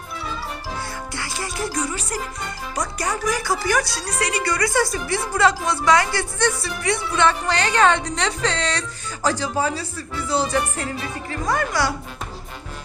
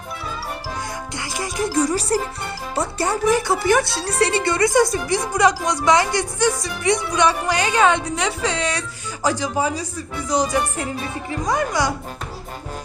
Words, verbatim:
Gel gel gel, görür seni. Bak gel buraya, kapıyı aç. Şimdi seni görürse sürpriz bırakmaz. Bence size sürpriz bırakmaya geldi Nefes. Acaba ne sürpriz olacak? Senin bir fikrin var mı?